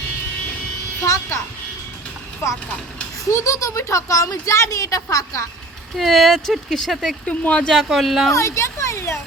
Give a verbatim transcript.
ফাঁকা ফাঁকা, শুধু তুমি ঠকাও, আমি জানি এটা ফাঁকা। ছুটকির সাথে একটু মজা করলাম, মজা করলাম।